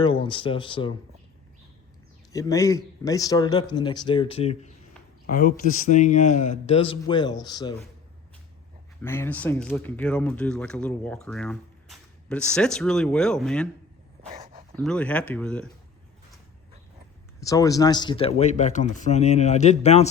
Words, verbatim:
on stuff, so it may may start it up in the next day or two. I hope this thing uh, does well. So, man, this thing is looking good. I'm gonna do like a little walk around, but it sets really well, man. I'm really happy with it. It's always nice to get that weight back on the front end, and I did bounce